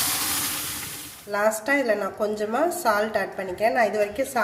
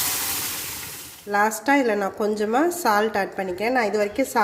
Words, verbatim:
லாஸ்ட்டாக இதில் நான் கொஞ்சமாக சால்ட் ஆட் பண்ணிக்கிறேன். நான் இது வரைக்கும்